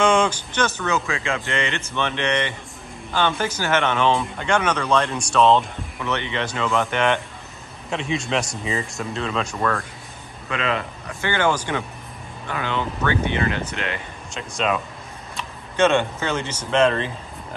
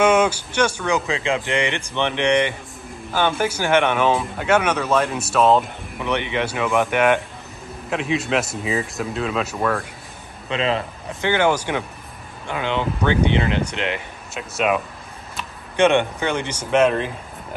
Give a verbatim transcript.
Folks, just a real quick update. It's Monday. I'm fixing to head on home. I got another light installed. I want to let you guys know about that. Got a huge mess in here because I've been doing a bunch of work. But uh, I figured I was gonna, I don't know, break the internet today. Check this out. Got a fairly decent battery.